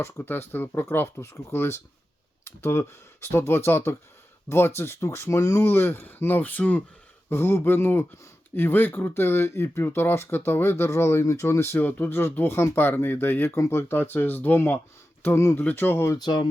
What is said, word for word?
тестили про крафтовську колись, то сто двадцяток двадцять штук шмальнули на всю глибину і викрутили, і півторашка та видержала, і нічого не сіло. Тут же ж двохамперний йде, є комплектація з двома. То ну для чого ця